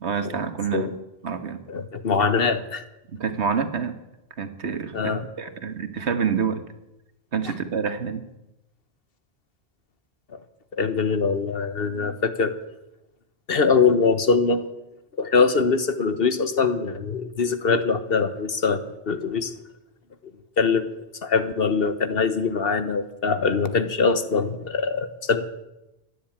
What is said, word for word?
اه استع- كنا عربيات. كانت معاناة. كانت معاناة. كانت كانت آه. اتفاق بين دول، كانش تبقى رحلة دي. أيام جميلة والله. يعني أنا فاكر أول ما وصلنا، وإحنا أصلا لسه في الأتوبيس أصلا، يعني دي ذكريات لوحدها. إحنا لسه في الأتوبيس نتكلم صاحبنا اللي كان عايز يجي معانا وبتاع، اللي ما كانش أصلا آه، مصدق